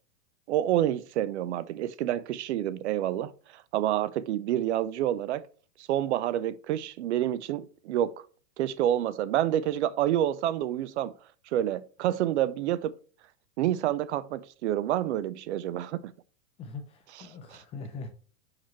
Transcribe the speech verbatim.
O onu hiç sevmiyorum artık. Eskiden kışçıydım eyvallah. Ama artık bir yazcı olarak sonbahar ve kış benim için yok. Keşke olmasa. Ben de keşke ayı olsam da uyusam şöyle. Kasım'da bir yatıp Nisan'da kalkmak istiyorum. Var mı öyle bir şey acaba?